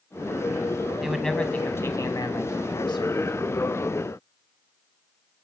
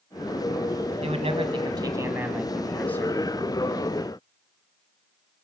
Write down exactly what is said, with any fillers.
They would never think of taking a man like you more seriously.